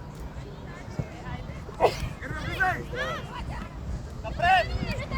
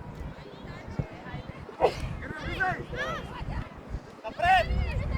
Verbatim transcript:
Naprem!